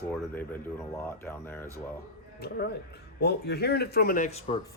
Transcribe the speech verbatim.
Florida, they've been doing a lot down there as well. All right. Well, you're hearing it from an expert,